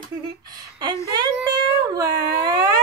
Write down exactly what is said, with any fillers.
And then there were